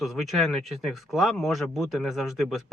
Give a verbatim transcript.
то звичайно очисник скла може бути не завжди безпечним.